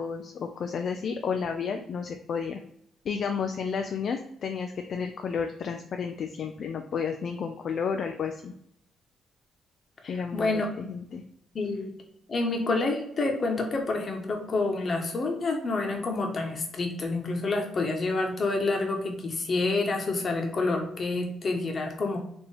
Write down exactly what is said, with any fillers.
o cosas así, o labial, no se podía. Digamos, en las uñas tenías que tener color transparente siempre, no podías ningún color o algo así. Era muy Bueno, diferente. sí. En mi colegio te cuento que, por ejemplo, con las uñas no eran como tan estrictos, incluso las podías llevar todo el largo que quisieras, usar el color que te diera como